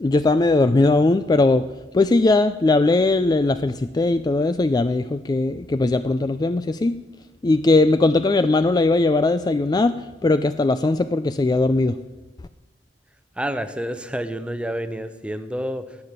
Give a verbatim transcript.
Yo estaba medio dormido aún, pero pues sí, ya le hablé, le, la felicité y todo eso, y ya me dijo que, que pues ya pronto nos vemos y así. Y que me contó que mi hermano la iba a llevar a desayunar, pero que hasta las once porque seguía dormido. Ah, ese desayuno ya venía siendo